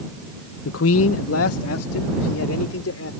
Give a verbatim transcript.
The Queen at last asked him if he had anything to add.